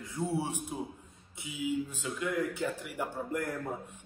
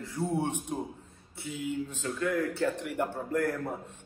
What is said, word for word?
justo, que não sei o que, que atrai dar problema,